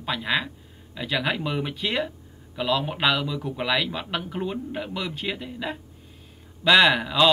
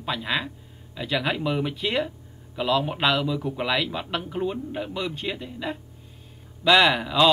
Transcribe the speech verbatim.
bảnh há chẳng thấy mơ mà chia cả lon một đời mơ cục cả lấy mà đăng luôn mơ chia thế nè ba